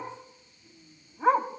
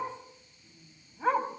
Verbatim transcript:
(no speech)